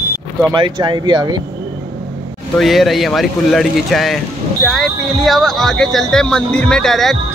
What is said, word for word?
तो हमारी चाय भी आ गई। तो ये रही हमारी कुल्हड़ की चाय। चाय पी ली, अब आगे चलते हैं मंदिर में डायरेक्ट।